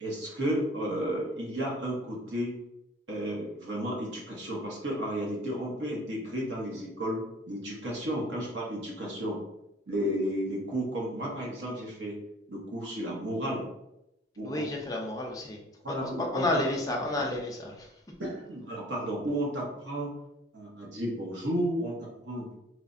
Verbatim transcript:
est-ce que, heu, il y a un côté, heu, vraiment éducation? Parce qu'en réalité, on peut intégrer dans les écoles l'éducation. Quand je parle d'éducation, les les les cours comme moi, par exemple, j'ai fait le cours sur la morale où Oui, on j'ai fait la morale aussi. On, voilà, on- où on on a enlevé ça, on a enlevé ça. voilà, pardon, où on t'apprend à, à dire bonjour, on t'apprend